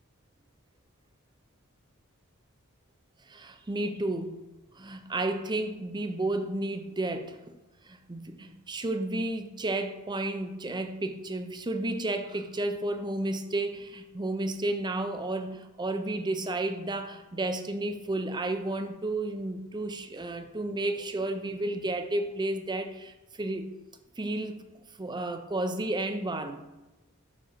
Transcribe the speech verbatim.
Me too. I think we both need that. Should we check point check picture? Should we check pictures for homestay homestay now, or or we decide the destiny full? I want to to sh- uh, to make sure we will get a place that feel, feel uh, cozy and warm.